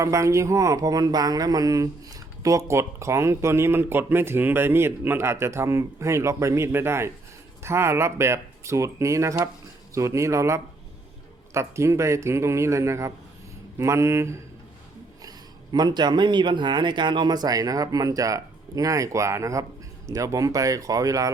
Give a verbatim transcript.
บางยี่ห้อพอมันบางแล้วมันตัวกดของตัวนี้มันกดไม่ถึงใบมีดมันอาจจะทำให้ล็อกใบมีดไม่ได้ถ้ารับแบบสูตรนี้นะครับสูตรนี้เรารับตัดทิ้งไปถึงตรงนี้เลยนะครับมันมันจะไม่มีปัญหาในการเอามาใส่นะครับมันจะง่ายกว่านะครับเดี๋ยวผมไปขอเวลา